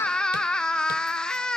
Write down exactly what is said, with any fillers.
(no speech)